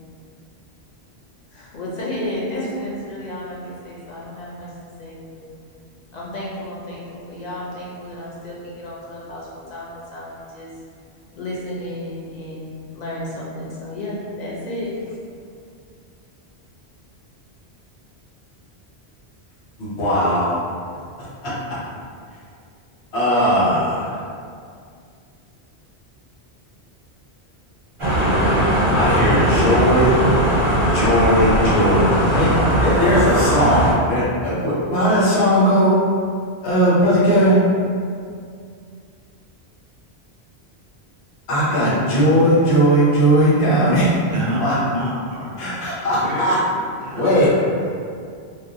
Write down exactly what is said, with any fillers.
Well, so yeah, that's, that's really all I can say, so I don't have much to say. I'm thankful, I'm thankful for y'all, I'm thankful that I'm still getting on Clubhouse from time to time and just listening and, and learn something. So yeah, that's it. Wow. uh, I hear joy, joy, joy. There's a song. How that song go, uh, Brother Kevin? I got joy, joy, joy down here. Wait.